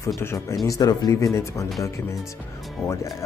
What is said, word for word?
Photoshop, and instead of leaving it on the document or the